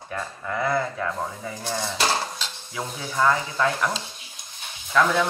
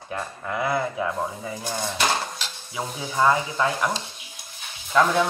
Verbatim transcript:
Chà, à, chà bỏ lên đây nha. Dùng cái hai cái tay ấn camera